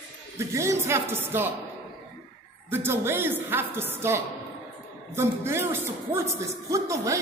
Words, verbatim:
The games have to stop. The delays have to stop. The mayor supports this. Put the land